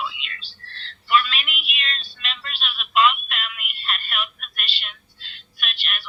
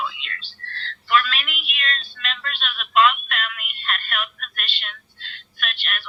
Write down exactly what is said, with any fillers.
years. For many years, members of the Bogg family had held positions such as